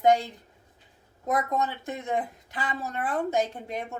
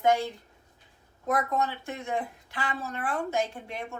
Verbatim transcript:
they work on it through the time on their own, they can be able